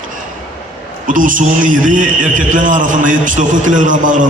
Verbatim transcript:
Bu duşuğun iyidi erkeklerin arasında yetmiş dokuz kilogram ağırlığında